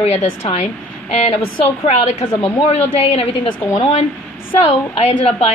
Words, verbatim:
area this time, and it was so crowded because of Memorial Day and everything that's going on. So I ended up buying